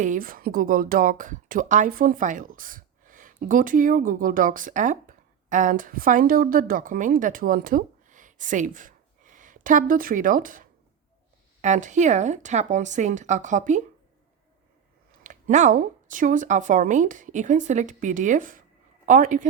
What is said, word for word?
Save Google Doc to iPhone files. Go to your Google Docs app and find out the document that you want to save. Tap the three dot and here tap on Send a Copy. Now choose a format. You can select P D F or you can